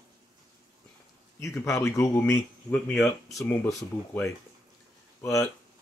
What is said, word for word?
you can probably Google me, look me up, Samumba Sobukwe. But